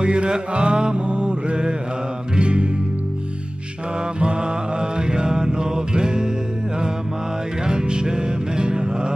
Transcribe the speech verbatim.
יראה רעמים, שמע היה נובע מעיין שמן